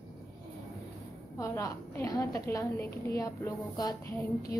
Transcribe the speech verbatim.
और यहाँ तक लाने के लिए आप लोगों का थैंक यू।